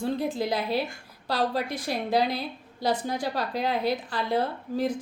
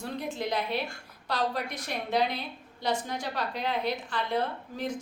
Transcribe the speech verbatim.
भाजून घेतलेलं आहे. पाव वाटी शेंगदाणे, लसणाच्या पाकळ्या आहेत, आलं, मिरची